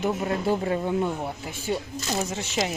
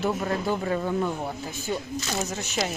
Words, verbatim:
Добре-добре вимивати. Все, возвращаємо.